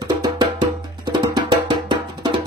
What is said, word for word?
(no speech)